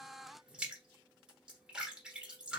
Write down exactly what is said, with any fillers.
(no speech)